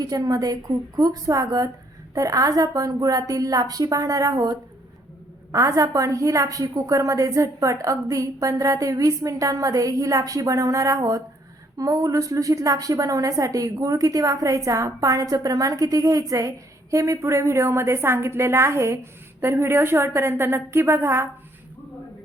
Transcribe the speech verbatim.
Kitchen मध्ये खूप खूप स्वागत। तर आज आपण गुळातील लापशी पाहणार आहोत। आज आपण ही लापशी कुकर मध्ये झटपट अगदी पंधरा ते वीस मिनिटांमध्ये ही लापशी बनवणार आहोत। मऊ लुसलुशीत लापशी बनवण्यासाठी गुळ किती वापरायचा, पाण्याचे प्रमाण किती घ्यायचे हे मी पुढे व्हिडिओ मध्ये सांगितलेले आहे। तर व्हिडिओ शेवटपर्यंत नक्की बघा।